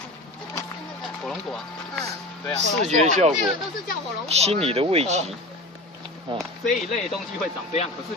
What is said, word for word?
火龙果啊。嗯。对啊。视觉效果。都是叫火龙果。心理的慰藉。啊。这一类东西会长这样，可是。